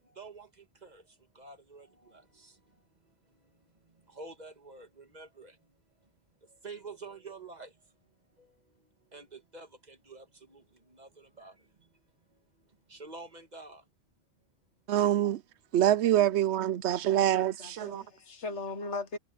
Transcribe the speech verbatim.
No one can curse what God has already blessed. Hold that word. Remember it. The favor's on your life, and the devil can do absolutely nothing about it. Shalom and God. Um, love you, everyone. God bless. Shalom. Shalom. Love you.